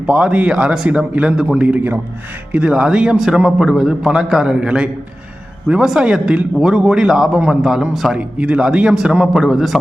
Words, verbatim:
பாதி அரசிடம் இழந்து கொண்டிருக்கிறோம். இதில் அதிகம் சிரமப்படுவது பணக்காரர்களே. விவசாயத்தில் ஒரு கோடி லாபம் வந்தாலும் சாரி இதில் அதிகம் சிரமப்படுவது